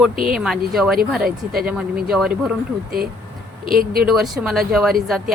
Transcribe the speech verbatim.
पोटी आहे माझी ज्वारी भरायची, त्याच्यामध्ये मी ज्वारी भरून ठेवते. एक दीड वर्ष मला ज्वारी जाते